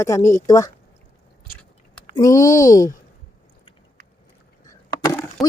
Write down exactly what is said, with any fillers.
จะมีอีกตัวนี่อุ้